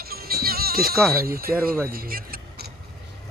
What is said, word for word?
किसका है ये? चार बज लिया।